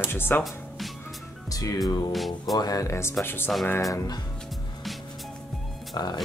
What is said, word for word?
yourself to go ahead and special summon uh,